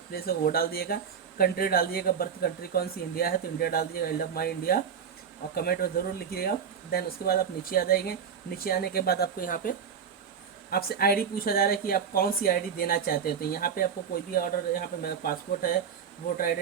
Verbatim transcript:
Place है वो डाल दिएगा, कंट्री डाल दिएगा, बर्थ कंट्री कौन सी इंडिया है तो इंडिया डाल दिएगा, आई लव माई इंडिया, और कमेंट में ज़रूर लिखिएगा। देन उसके बाद आप नीचे आ जाएंगे। नीचे आने के बाद आपको यहाँ पे आपसे आईडी पूछा जा रहा है कि आप कौन सी आईडी देना चाहते हैं, तो यहाँ पे आपको कोई भी ऑर्डर, यहाँ पे मेरा पासपोर्ट है, वोटर आई डी